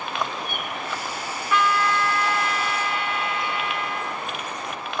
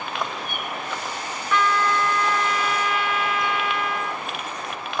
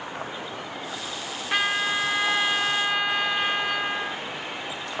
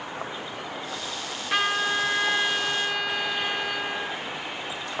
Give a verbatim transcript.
(no speech)